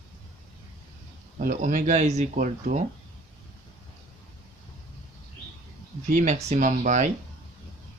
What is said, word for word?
তাহলে omega is equal to V maximum by